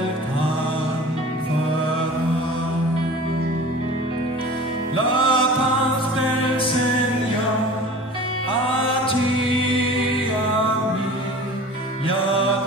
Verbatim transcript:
La paz del Señor a ti y a mí.